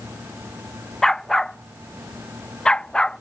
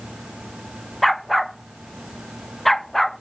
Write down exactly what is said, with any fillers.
(no speech)